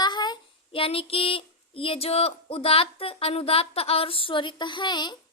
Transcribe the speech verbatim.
है, यानी कि ये जो उदात्त, अनुदात्त और स्वरित हैं